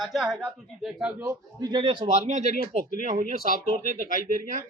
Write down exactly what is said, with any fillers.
अच्छा हैगा तुसीं देख सकते हो कि ਜਿਹੜੀਆਂ ਸਵਾਰੀਆਂ ਜਿਹੜੀਆਂ ਭੁਗਤਣੀਆਂ ਹੋਈਆਂ ਸਾਫ਼ ਤੌਰ ਤੇ ਦਿਖਾਈ ਦੇ ਰਹੀਆਂ।